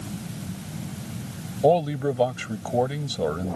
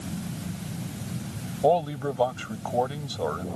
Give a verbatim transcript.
All LibriVox recordings are in